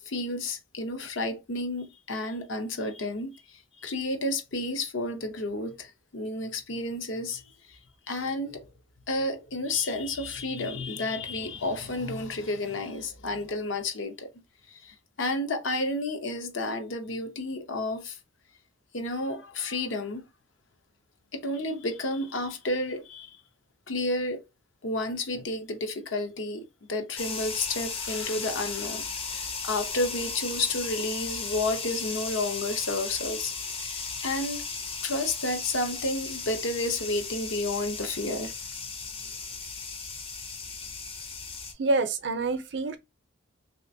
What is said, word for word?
feels, you know, frightening and uncertain, create a space for the growth, new experiences, and a, you know, sense of freedom that we often don't recognize until much later. And the irony is that the beauty of, you know, freedom, it only become after clear once we take the difficulty, the tremble step into the unknown, after we choose to release what is no longer serves us and trust that something better is waiting beyond the fear. Yes, and I feel